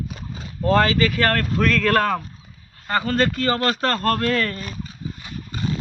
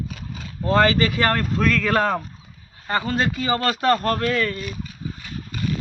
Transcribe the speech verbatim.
ওই দেখে আমি ভুগে গেলাম, এখন যে কি অবস্থা হবে।